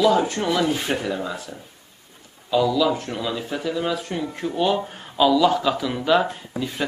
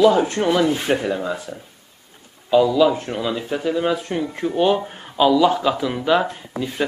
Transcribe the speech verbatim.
Allah üçün ona nifrət eləməlisən. Allah üçün ona nifrət eləməlisən. Çünki o, Allah qatında nifrət